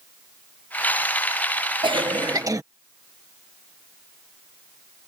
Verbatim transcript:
(no speech)